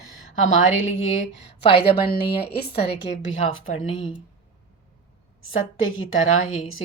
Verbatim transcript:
हमारे लिए फ़ायदेमंद नहीं है, इस तरह के बिहाफ पर नहीं। सत्य की तरह ही